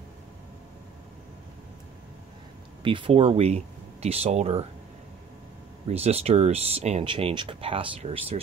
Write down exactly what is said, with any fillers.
before we desolder resistors and change capacitors. There's